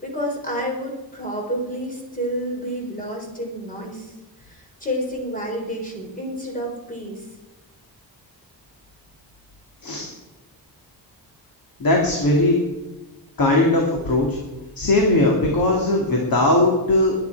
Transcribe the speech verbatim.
because I would probably still be lost in noise, chasing validation instead of peace. That's very kind of approach. Same here, because without uh,